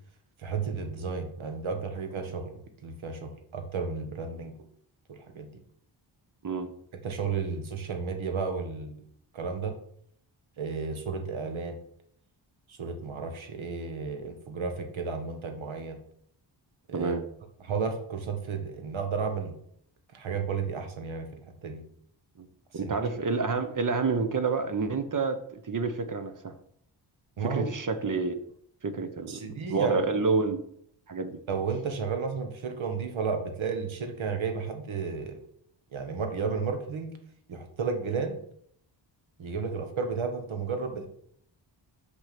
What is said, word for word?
في حتة الديزاين، يعني دي أكتر حاجة فيها شغل، اللي فيها شغل أكتر من البراندنج والحاجات دي. امم أنت شغل السوشيال ميديا بقى والكلام ده، إيه، صورة إعلان، صورة معرفش إيه، انفوجرافيك كده عن منتج معين. إيه، تمام. بحاول آخد كورسات في إن أقدر أعمل حاجة كواليتي أحسن يعني في الحتة دي، بس انت عارف مش. ايه الاهم، ايه الاهم من كده بقى؟ ان انت تجيب الفكره نفسها. ما فكره هو الشكل ايه، فكره بس دي الوضع، يعني اللون، الحاجات دي. لو انت شغال مثلا في شركه نظيفه، لا بتلاقي الشركه جايبه حد يعني مار- يعمل ماركتينج، يحط لك بلان، يجيب لك الافكار بتاعتها، انت مجرد